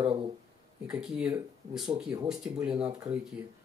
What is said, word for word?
И какие высокие гости были на открытии.